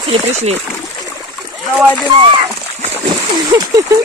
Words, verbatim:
Все пришли. Давай, давай.